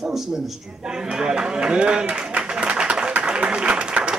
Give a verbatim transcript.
First ministry. Amen.